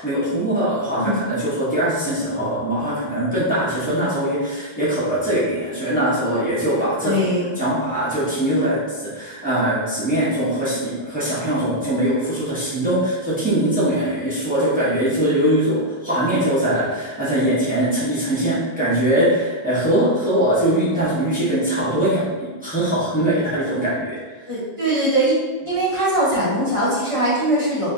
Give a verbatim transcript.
没有突破到的话，它可能就说第二次升息的话，麻烦可能更大。其实那时候也也考虑了这一点，所以那时候也就把这种讲法就停留在纸呃纸面中和想和想象中，就没有付出的行动。就听您这么一说，就感觉就有一种画面就在呃在眼前呈呈现，感觉呃和我和我就预那种预期跟差不多一样，很好很美的一种感觉。对对对对，因为它像彩虹桥其实还真的是有